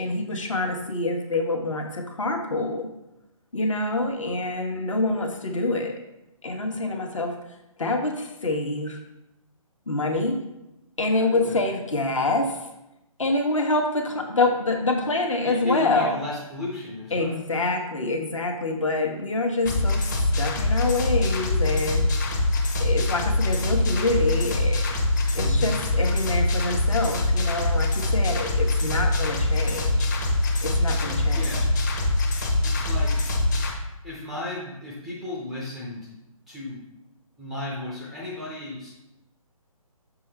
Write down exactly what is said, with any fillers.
and he was trying to see if they would want to carpool, you know, and no one wants to do it. And I'm saying to myself, that would save money, and it would save gas, and it would help the the, the, the planet as well. Less pollution. Exactly, exactly. But we are just so stuck in our ways, and it's like I said, there's no community. It's just every man for themselves, you know. And like you said, it's not going to change. It's not going to change. Yeah. Like, if my if people listened to my voice or anybody's